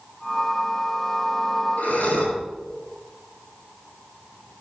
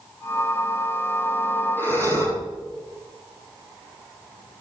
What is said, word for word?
(no speech)